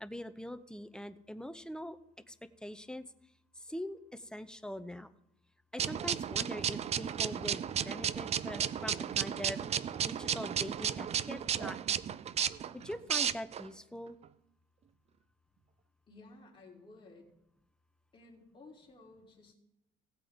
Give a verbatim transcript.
availability, and emotional expectations seem essential now. I sometimes wonder if people would benefit uh, from a kind of digital dating etiquette guide. Would you find that useful? Yeah, I would. And also, just